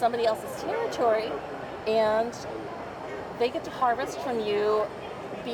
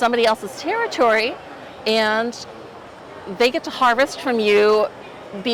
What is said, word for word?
somebody else's territory, and they get to harvest from you